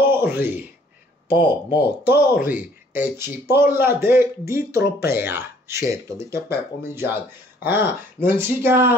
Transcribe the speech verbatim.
Pomodori, pomodori e cipolla de, di Tropea. Certo, perché poi pomeggiate. Ah, non si chiama